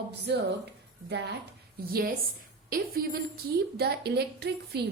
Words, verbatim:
observed that yes, if we will keep the electric field